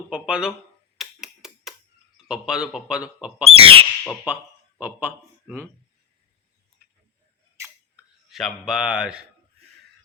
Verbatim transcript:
पप्पा दो, पप्पा दो, पप्पा दो, पप्पा पप्पा पप्पा। हम्म, शाबाश।